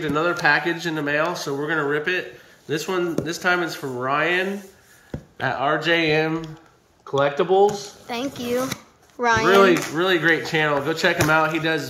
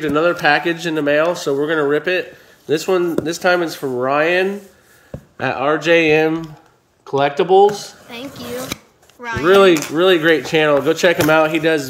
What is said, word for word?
Another package in the mail, so we're gonna rip it. This one, this time is from Ryan at R J M Collectibles. Thank you, Ryan. Really, really great channel. Go check him out. He does